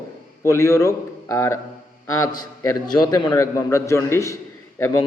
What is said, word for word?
polio রোগ, আর আঁচ এর জতে মনে রাখবো আমরা জন্ডিস, এবং